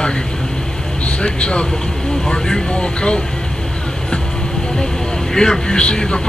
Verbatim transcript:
Six of them are newborn colts. If you see the